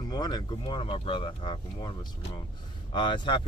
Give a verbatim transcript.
Good morning. Good morning, my brother. Uh, good morning, Mister Ramon. Uh, it's happy